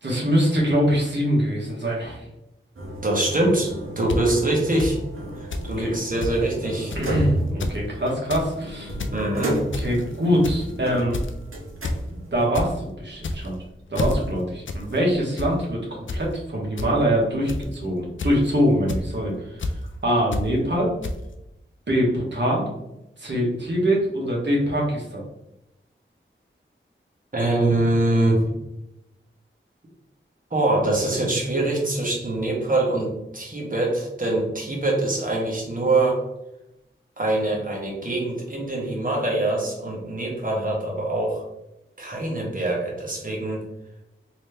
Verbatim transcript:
Das müsste, glaube ich, sieben gewesen sein. Das stimmt. Du bist richtig. Du liegst sehr, sehr richtig. Okay, krass, krass. Mhm. Okay, gut. Ähm, da warst du bestimmt schon. Da warst du, glaube ich. Welches Land wird komplett vom Himalaya durchgezogen? Durchzogen, wenn ich, sorry. A. Nepal, B. Bhutan, C. Tibet oder D. Pakistan? Ähm, boah, das ist jetzt schwierig zwischen Nepal und Tibet, denn Tibet ist eigentlich nur eine, eine Gegend in den Himalayas und Nepal hat aber auch keine Berge. Deswegen